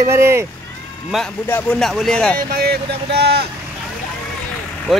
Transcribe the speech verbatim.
Mari, mak budak pun nak boleh lah. Mari, mari budak-budak. Boleh.